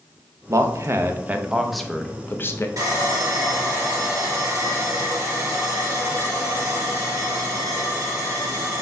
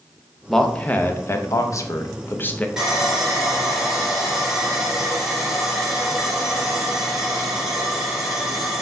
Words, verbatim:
Lochhead and Oxford look stiff.